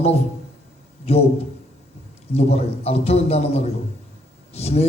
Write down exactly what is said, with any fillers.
Of job എന്ന് പറയും. അർത്ഥം എന്താണെന്നറിയോ? സ്നേഹ